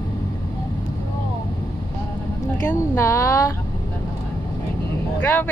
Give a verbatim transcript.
Ang ganda. Grabe.